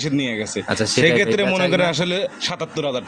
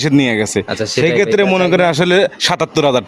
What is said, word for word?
নিয়ে গেছে, সেই ক্ষেত্রে মনে করেন আসলে সাতাত্তর হাজার